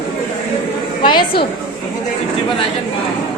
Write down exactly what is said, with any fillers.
వయసు